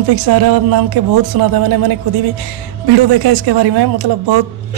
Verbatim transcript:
पिक्सारा नाम के बहुत सुना था मैंने मैंने खुद ही भी वीडियो देखा इसके बारे में, मतलब बहुत